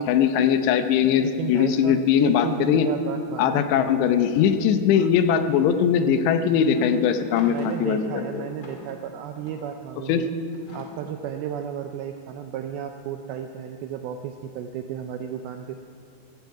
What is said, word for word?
खैनी खाएंगे, चाय पियेंगे, बीड़ी सिगरेट पियेंगे, बात करेंगे, आधा काम करेंगे। ये चीज नहीं, ये बात बोलो, तुमने देखा है कि नहीं देखा है इनको ऐसे काम में मैंने फांकीबाजी देखा है, करते? मैंने देखा है, पर आप ये बात तो मानो, फिर आपका जो पहले वाला वर्क लाइफ था ना, बढ़िया आप कोट टाई पहन के जब ऑफिस निकलते थे हमारी दुकान के